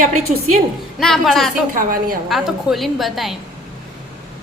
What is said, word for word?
આપણે ચૂસીએ ને ના પણ આ તો ખાવાની આવે આ તો ખોલીને બતાય